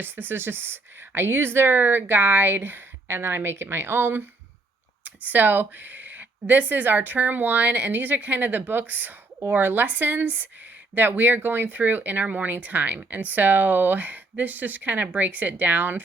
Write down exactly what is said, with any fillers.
This is just, I use their guide and then I make it my own. So this is our term one, and these are kind of the books or lessons that we are going through in our morning time. And so this just kind of breaks it down